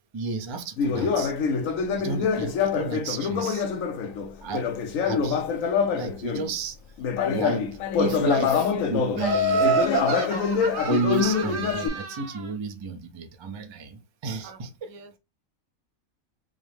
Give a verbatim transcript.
Yes, I have to Digo yo, a ver, le estoy intentando que sea perfecto, que nunca podría ser perfecto, pero que sea lo más cercano a la perfección. Me parece a mí, puesto que la pagamos de todo. Entonces habrá que entender a que todo el mundo tenga su... I think you will always be on the bed. Am I lying? Yes.